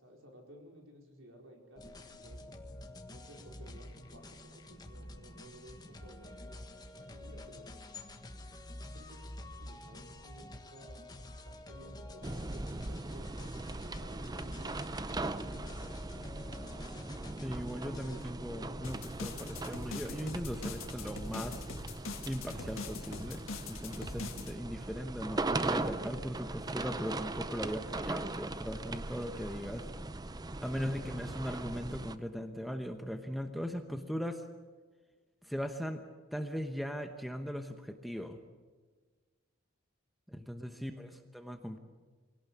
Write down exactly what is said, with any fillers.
¿Sabes? Ahora todo el mundo tiene sus ideas radicales. Sí, igual yo también tengo una postura parecida. Yo, yo intento hacer esto lo más imparcial posible. Intento ser este, indiferente, no atacar por tu postura, pero tampoco la voy a callar atrás en todo lo que digas, a menos de que me des un argumento completamente válido, porque al final todas esas posturas se basan tal vez ya llegando a lo subjetivo. Entonces sí, es un tema complejo.